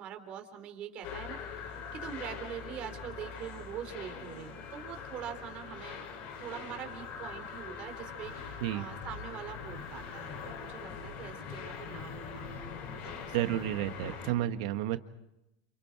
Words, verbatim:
हमारा बॉस हमें ये कहता है ना कि तुम रेगुलरली आजकल देख रहे हो रोज़ लेट हो रही हो, तो वो थोड़ा-सा ना हमें थोड़ा हमारा वीक पॉइंट ही होता है जिस पे हुँ, अ, सामने वाला बोल पाता है। तो मुझे लगता है कि ऐसी जगह पे ना बोलें। ज़रूरी रहता है। समझ गया मैं।